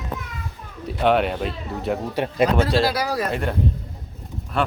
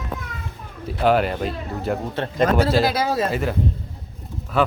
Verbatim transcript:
ਤੇ ਆ ਰਿਹਾ ਬਾਈ ਦੂਜਾ ਕਬੂਤਰ, ਇੱਕ ਬੱਚਾ ਜਾ ਇਧਰ ਹਾਂ